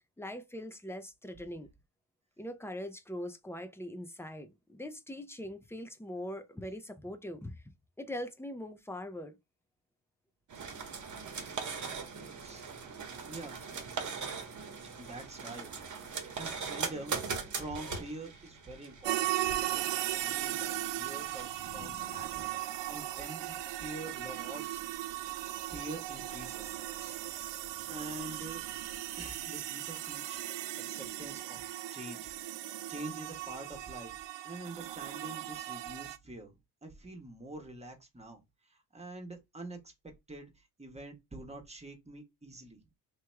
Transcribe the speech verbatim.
life feels less threatening. You know, courage grows quietly inside. This teaching feels more very supportive. It helps me move forward. Yeah, that's right. Freedom from fear is very important. And that fear comes from attachment. And when fear loss, fear increases. And uh, the Gita teach acceptance of change. Change is a part of life, and understanding this reduce fear. I feel more relaxed now, and unexpected events do not shake me easily.